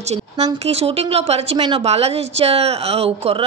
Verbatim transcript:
మనకి షూటింగ్లో పరిచయమైన బాలాజీ కుర్ర